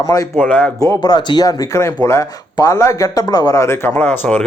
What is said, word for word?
கமலை போல, கோப்ரா சியான் விக்ரம் போல பல கெட்டப்பில் வராரு கமலஹாசன் அவர்கள்.